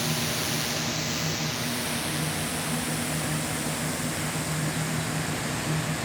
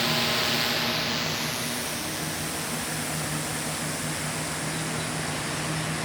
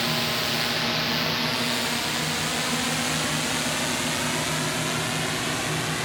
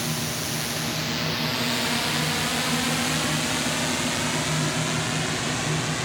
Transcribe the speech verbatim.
(no speech)